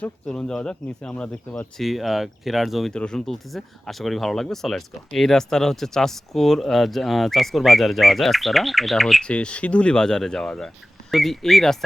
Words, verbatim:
চলুন যাওয়া যাক। নিচে আমরা দেখতে পাচ্ছি খেরার জমিতে রসুন তুলতেছে, আশা করি ভালো লাগবে। চলো লেটস গো। এই রাস্তাটা হচ্ছে চাষকোর চাষকোর বাজারে যাওয়া যায় রাস্তাটা, এটা হচ্ছে সিধুলি বাজারে যাওয়া যায়। যদি এই রাস্তা